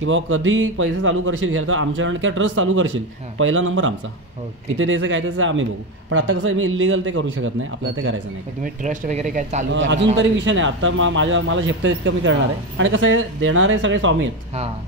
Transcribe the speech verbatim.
की बाबा कधी पैसे चालू करशील घ्यायला तर आमच्याकडनं किंवा ट्रस्ट चालू करशील पहिला नंबर आमचा, किती द्यायचं काय त्याचं आम्ही बघू. पण आता कसं मी इलिगल ते करू शकत नाही, आपल्याला ते करायचं नाही. तुम्ही ट्रस्ट वगैरे काय चालू अजून तरी विषय नाही. आता माझ्या मला झेपतं तितकं मी करणार आहे. आणि कसं आहे देणारे सगळे स्वामी आहेत.